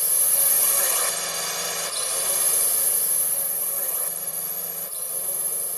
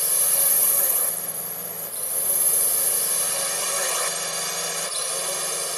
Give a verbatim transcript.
(no speech)